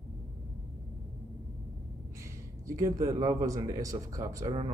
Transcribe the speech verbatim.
You get the Lovers and the Ace of Cups. I don't know